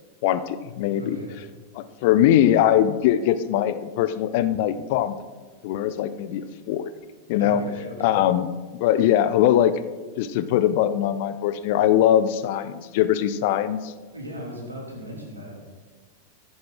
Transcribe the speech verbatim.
twenty, maybe. For me, I get gets my personal M. Night bump, where it's like maybe a forty, you know? Um, but yeah, although like, just to put a button on my portion here, I love Signs. Did you ever see Signs? Yeah, I was about to mention that.